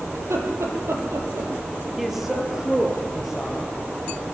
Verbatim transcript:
He's so cruel, the song.